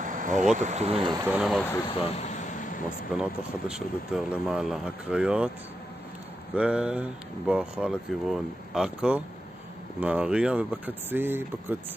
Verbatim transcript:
האורות הכתומים יותר נמל חיפה, מספנות החדשות יותר למעלה, הקריות, ובואכה לכיוון עכו, נהריה, ובקצי, בקצ...